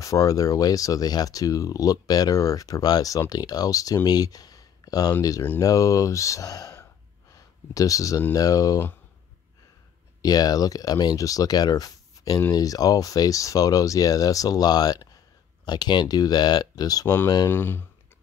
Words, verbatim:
farther away, so they have to look better or provide something else to me. Um, these are no's. This is a no. Yeah, look, I mean, just look at her in these all face photos. Yeah, that's a lot. I can't do that. This woman,